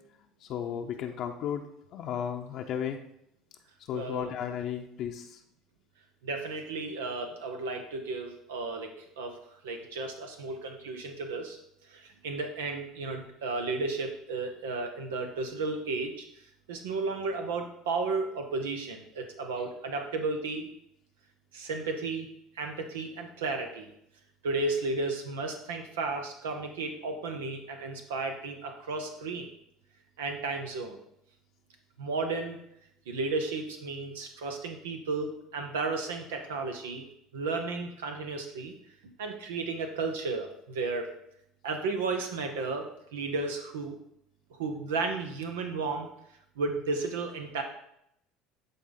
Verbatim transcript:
So we can conclude uh, right away. So if you want to add any, please. Definitely, uh, I would like to give uh, like uh, like just a small conclusion to this. In the end, you know, uh, leadership uh, uh, in the digital age is no longer about power or position. It's about adaptability, sympathy, empathy, and clarity. Today's leaders must think fast, communicate openly, and inspire team across screen and time zone. Modern leaderships means trusting people, embarrassing technology, learning continuously, and creating a culture where every voice matter. Leaders who who blend human warmth with digital intelligence